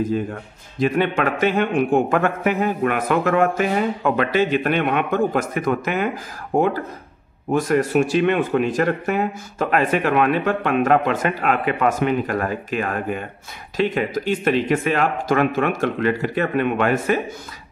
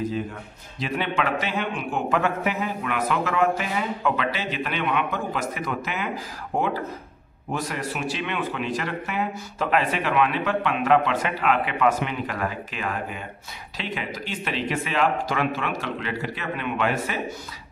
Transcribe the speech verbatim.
लीजिएगा। जितने पढ़ते हैं उनको ऊपर रखते हैं, गुणा सौ करवाते हैं और बटे जितने वहाँ पर उपस्थित होते हैं वोट उस सूची में उसको नीचे रखते हैं। तो ऐसे करवाने पर पंद्रह परसेंट आपके पास में निकल आए के आ गया। ठीक है, तो इस तरीके से आप तुरंत तुरंत कैलकुलेट करके अपने मोबाइल से